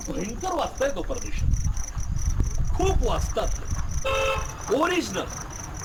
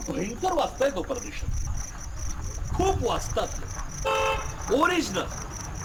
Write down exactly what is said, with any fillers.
भयंकर वाचताय तो परदेशात, खूप वाचतात ओरिजिनल.